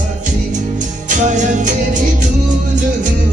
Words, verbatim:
साया तेरी धूल